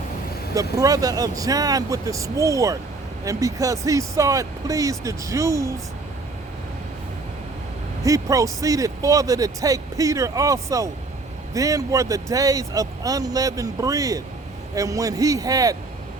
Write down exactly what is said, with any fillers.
the brother of John with the sword, and because he saw it pleased the Jews, he proceeded further to take Peter also. Then were the days of unleavened bread, and when he had